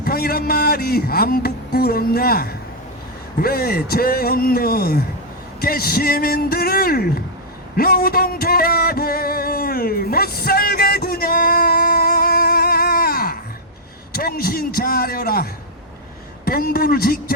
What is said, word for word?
강이란 말이 안 부끄럽냐? 왜 죄 없는 개시민들을 노동조합을 못 살게 구냐? 정신 차려라. 본부를 직접